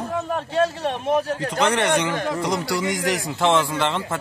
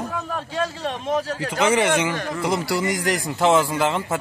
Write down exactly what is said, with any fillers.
Ютубқа кіресің, қылым туын іздейсің, тауасындағын